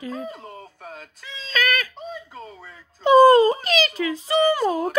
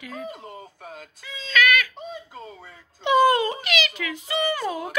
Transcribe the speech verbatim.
Hello, Fatty. I'm going to. Oh, it is so